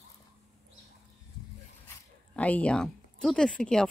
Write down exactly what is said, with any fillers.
Aí, ó. Tudo isso aqui, ó.